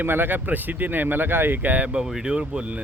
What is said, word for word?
मला काय प्रसिद्धी नाही, मला काय काय व्हिडिओवर बोलणं